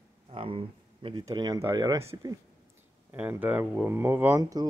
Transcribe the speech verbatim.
um, Mediterranean diet recipe, and uh, we'll move on to